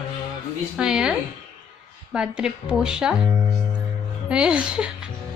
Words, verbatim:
Ayan. Bad trip po siya. Ayan.